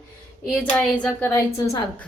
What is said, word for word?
ये जा ये जा करायचं सारखं.